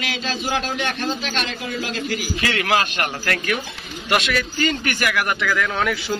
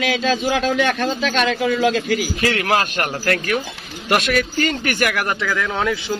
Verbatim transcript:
এটা জোড়াটা হলো এক হাজার টাকা আর একটা লগে ফ্রি ফ্রি মাশাআল্লাহ থ্যাংক ইউ দর্শক এই তিন পিস এক হাজার টাকা দেন অনেক সুন্দর